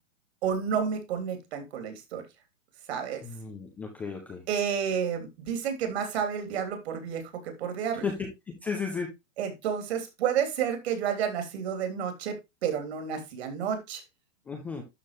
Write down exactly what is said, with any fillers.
o no me conectan con la historia, ¿sabes? Mm, okey, okey. Eh, dicen que más sabe el diablo por viejo que por diablo. Sí, sí, sí. Entonces, puede ser que yo haya nacido de noche, pero no nací anoche. Ujú.